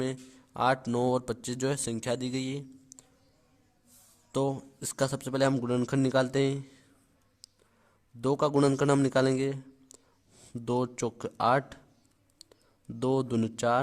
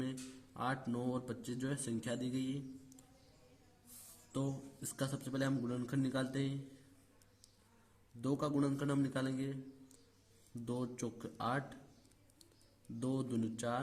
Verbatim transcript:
में आठ, नौ और पच्चीस जो है संख्या दी गई है। तो इसका सबसे पहले हम गुणनखंड निकालते हैं। दो का गुणनखंड हम निकालेंगे, दो चौक आठ, दो दूनी चार,